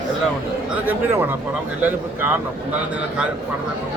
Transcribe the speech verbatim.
എല്ലാം ഉണ്ട്. അത് ഗംഭീരമാണ്. ആ പടം എല്ലാവരും പോയി കാണണം. എന്നാലും നിങ്ങൾ